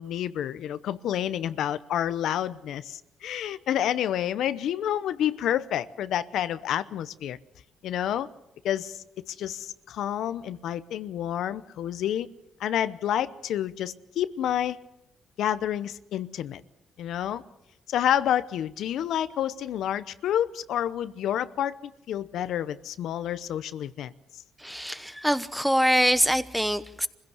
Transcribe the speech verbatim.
neighbor, you know, complaining about our loudness. But anyway, my dream home would be perfect for that kind of atmosphere, you know, because it's just calm, inviting, warm, cozy. And I'd like to just keep my gatherings intimate, you know? So, how about you? Do you like hosting large groups or would your apartment feel better with smaller social events? Of course, I think